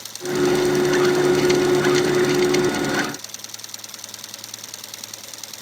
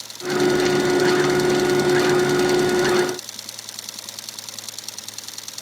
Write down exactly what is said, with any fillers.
(no speech)